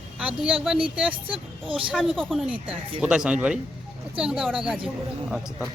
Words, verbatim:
আর দুই একবার নিতে আসছে, ও স্বামী কখনো নিতে আসছে। কোথায় স্বামীর বাড়ি? চাংদাওড়া, গাজীপুর। আচ্ছা।